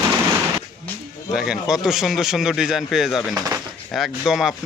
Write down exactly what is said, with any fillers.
দেখেন কত সুন্দর সুন্দর ডিজাইন পেয়ে যাবেন একদম।